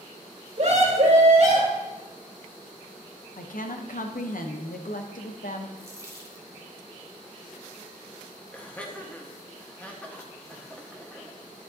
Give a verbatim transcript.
I cannot comprehend the neglect of the family.